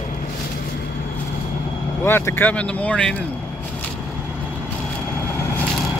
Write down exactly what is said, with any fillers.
We'll have to come in the morning and